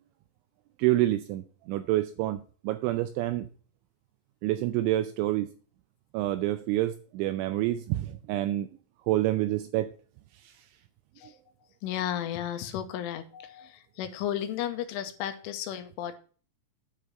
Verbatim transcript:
Truly listen, not to respond, but to understand, listen to their stories, uh, their fears, their memories, and hold them with respect. Yeah, yeah, so correct. Like holding them with respect is so important.